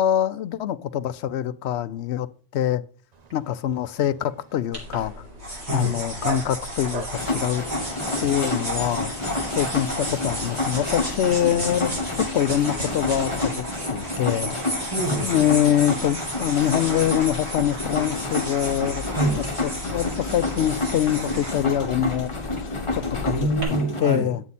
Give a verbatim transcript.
どの言葉喋るかによって、なんかその性格というか、あの、感覚というか違うっていうのは経験したことありますね。私、結構いろんな言葉が出てきて、えーと、あの日本語、英語の他にフランス語、あと割と最近スペイン語とイタリア語もちょっとかじっていて、